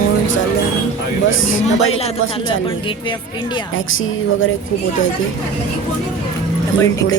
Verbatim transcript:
चाललंय बस मुंबईला बस चालली गेटवे ऑफ इंडिया टॅक्सी वगैरे खूप होत्या इथे पुढे